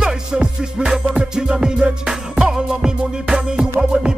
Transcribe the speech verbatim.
Nice and sweet, me love a catch in a minute. All of me money, money, you are when me